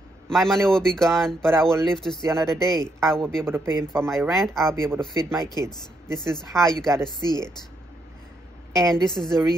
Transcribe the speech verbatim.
My money will be gone, but I will live to see another day. I will be able to pay for my rent. I'll be able to feed my kids. This is how you got to see it. And this is the reason.